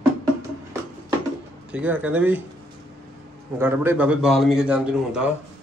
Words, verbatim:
ठीक है। कहते भी गड़बड़े बाबे वाल्मीकि जयंती नूं हुंदा